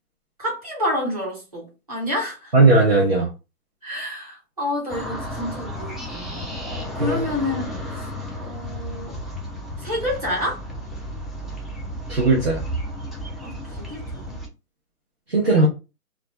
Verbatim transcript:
카피바라인 줄 알았어. 아니야? 아니야, 아니야, 아니야. 아, 나 이거 진짜 모르겠다. 그래. 그러면은, 어, 세 글자야? 두 글자야. 아, 두 글자야? 힌트를